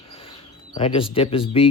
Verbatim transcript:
I just dip his beak.